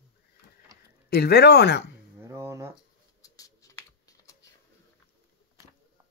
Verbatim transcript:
Il Verona. Il Verona.